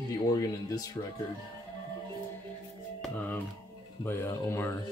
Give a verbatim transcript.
the organ in this record um, by uh, Omar